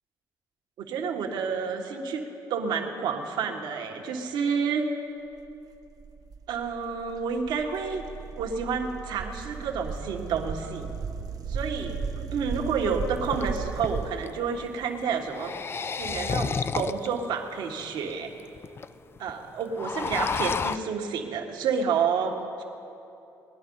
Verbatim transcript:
我觉得我的兴趣都蛮广泛的诶，就是，嗯、我应该会，我喜欢尝试各种新东西，所以，嗯，如果有得空的时候，我可能就会去看一下有什么新的那种工作坊可以学。呃，我我是比较偏艺术型的，所以哦，